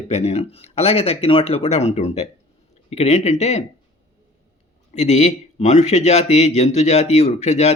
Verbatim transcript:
చెప్పాను నేను. అలాగే తక్కిన వాటిలో కూడా ఉంటూ ఉంటాయి. ఇక్కడ ఏంటంటే ఇది మనుష్యజాతి, జంతుజాతి, వృక్షజాతి